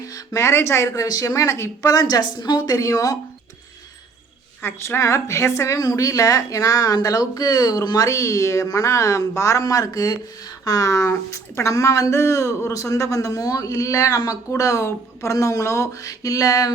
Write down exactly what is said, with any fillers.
Marriage ஆகிருக்கிற விஷயமே எனக்கு இப்போ தான் ஜஸ்ட் நோ தெரியும். ஆக்சுவலாக என்னால் பேசவே முடியல, ஏன்னா அந்தளவுக்கு ஒரு மாதிரி மன பாரமாக இருக்குது. இப்போ நம்ம வந்து ஒரு சொந்த பந்தமோ இல்லை நம்ம கூட பிறந்தவங்களோ இல்லை